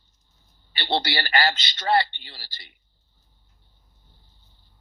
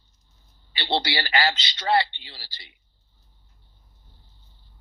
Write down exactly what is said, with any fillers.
It will be an abstract unity.